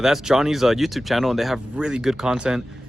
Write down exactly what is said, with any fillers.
That's Johnny's uh, YouTube channel, and they have really good content.